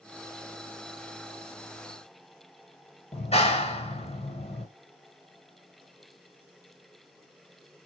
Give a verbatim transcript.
(no speech)